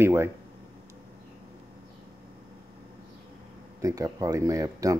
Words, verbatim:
Anyway, I think I probably may have dumped